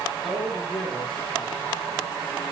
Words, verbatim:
How old is your